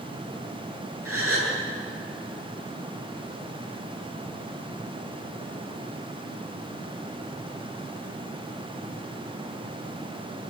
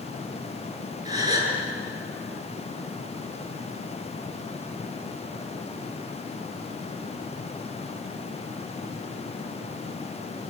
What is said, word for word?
(no speech)